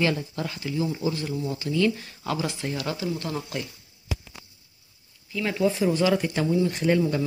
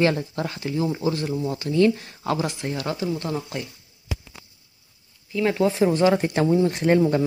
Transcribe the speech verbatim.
التي طرحت اليوم الأرز للمواطنين عبر السيارات المتنقلة. فيما توفر وزارة التموين من خلال مجمعات